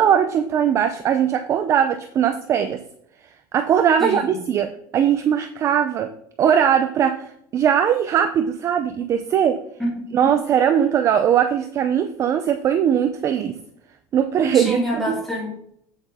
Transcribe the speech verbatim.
toda hora tinha que estar lá embaixo. A gente acordava, tipo, nas férias. Acordava e já descia. A gente marcava horário pra já ir rápido, sabe? E descer. Nossa, era muito legal. Eu acredito que a minha infância foi muito feliz no prédio. Tinha bastante.